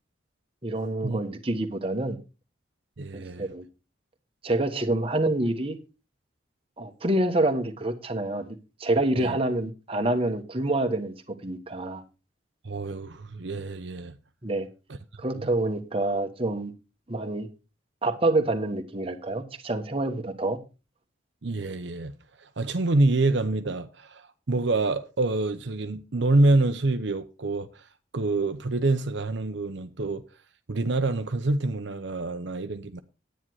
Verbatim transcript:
이런 걸 음. 느끼기보다는 예. 말씀대로 제가 지금 하는 일이 어 프리랜서라는 게 그렇잖아요. 제가 일을 예. 안 하면 안 하면은 굶어야 되는 직업이니까. 어유 예예. 네. 그렇다 보니까 좀 많이 압박을 받는 느낌이랄까요? 직장 생활보다 더. 예예. 아 충분히 이해갑니다. 뭐가 어 저기 놀면은 수입이 없고 그 프리랜서가 하는 거는 또 우리나라는 컨설팅 문화나 이런 게